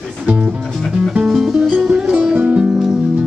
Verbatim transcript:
(no speech)